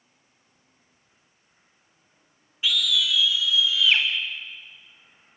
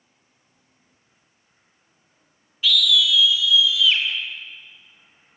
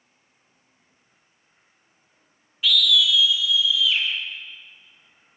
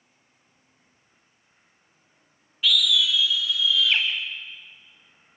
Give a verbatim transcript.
(no speech)